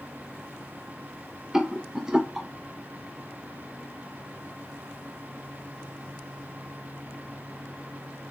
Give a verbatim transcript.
(no speech)